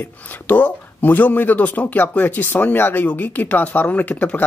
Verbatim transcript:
तो मुझे उम्मीद है दोस्तों कि आपको यह चीज़ समझ में आ गई होगी कि ट्रांसफार्मर में कितने प्रकार